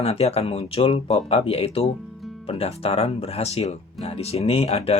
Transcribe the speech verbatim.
nanti akan muncul pop-up yaitu pendaftaran berhasil. Nah, di sini ada